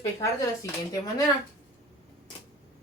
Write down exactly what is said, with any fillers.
despejar de la siguiente manera.